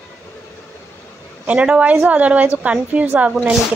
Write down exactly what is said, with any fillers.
என்னோட வாய்ஸும் அதோட வாய்ஸும் கன்ஃபியூஸ் ஆகும்னு நினைக்கிறேன்.